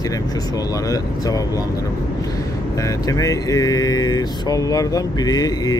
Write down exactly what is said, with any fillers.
İstəyirəm ki, sualları cavablandırım. Demək, suallardan biri